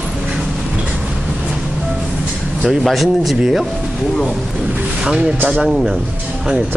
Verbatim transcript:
여기 맛있는 집이에요? 몰라. 항해 짜장면. 항해 짜